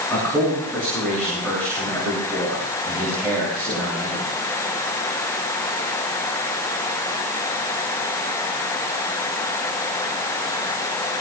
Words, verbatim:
A cold perspiration burst from every pore, and his hair stood on end.